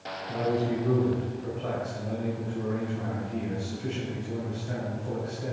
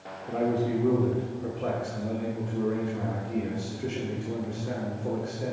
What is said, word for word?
I was bewildered, perplexed, and unable to arrange my ideas sufficiently to understand the full extent